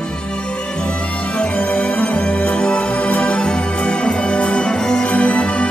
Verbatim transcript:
(no speech)